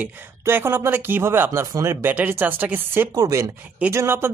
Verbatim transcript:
তো এখন আপনারা কিভাবে আপনার ফোনের ব্যাটারি চার্জটাকে সেভ করবেন, এই জন্য আপনাদের